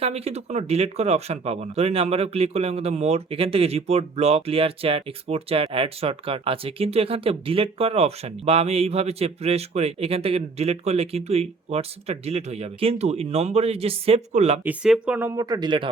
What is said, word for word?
তো আমি কিন্তু কোনো ডিলিট করার অপশন পাবো না। তো এই নাম্বারে ক্লিক করলে আমি কিন্তু মোর, এখান থেকে report, block, clear chat, export chat, add shortcut আছে, কিন্তু এখান থেকে ডিলিট করার অপশন নেই। বা আমি এইভাবে প্রেস করে এখান থেকে ডিলিট করলে কিন্তু এই হোয়াটসঅ্যাপটা ডিলিট হয়ে যাবে, কিন্তু এই নম্বরে যে সেভ করলাম এই সেভ করা নম্বরটা ডিলিট হবে।